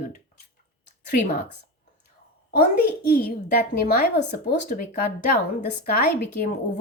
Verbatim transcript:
Three marks. On the eve that Nimai was supposed to be cut down, the sky became over